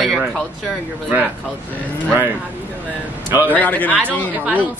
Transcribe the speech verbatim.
You're right. culture, or you're really right. not culture. Right. How do you feel that? Oh, I gotta get in I don't. If I don't